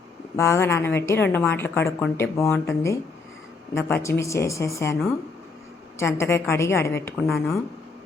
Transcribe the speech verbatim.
బాగా నానబెట్టి రెండు మాటలు కడుక్కుంటే బాగుంటుంది. ఇంకా పచ్చిమిర్చి వేసేసాను, చింతకాయ కడిగి ఆడబెట్టుకున్నాను.